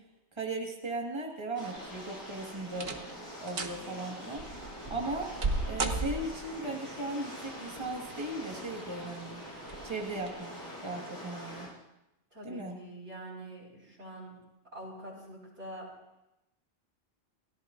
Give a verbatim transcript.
kariyer isteyenler devam edecek, doktorasını da alıyor falan filan. Ama e, senin için bence şu an yüksek lisans değil de şey de önemli. Çevre yapmak daha çok önemli. Değil Tabii mi? ki yani şu an avukatlıkta